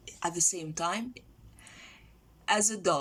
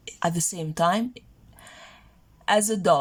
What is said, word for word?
at the same time, as a dog,